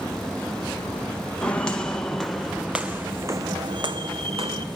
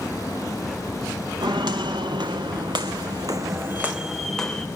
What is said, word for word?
(no speech)